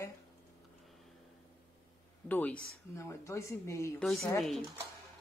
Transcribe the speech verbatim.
É dois. Não, é dois e meio, dois certo? e meio.